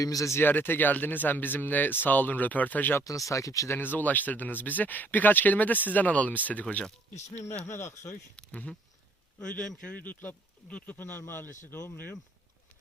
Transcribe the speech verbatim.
Evimize ziyarete geldiniz. Hem bizimle sağ olun röportaj yaptınız. Takipçilerinize ulaştırdınız bizi. Birkaç kelime de sizden alalım istedik hocam. İsmim Mehmet Aksoy. Hı hı. Öydem Köyü Dutlu, Dutlupınar Mahallesi doğumluyum.